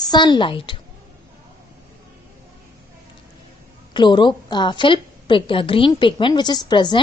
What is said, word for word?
sunlight. Chlorophyll uh, green pigment which is present